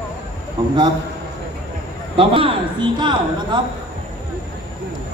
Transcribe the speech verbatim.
ขอบคุณครับต่อมาสี่เก้านะครับ